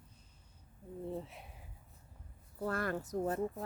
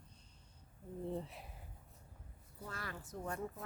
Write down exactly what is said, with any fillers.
กว้างสวนกว้าง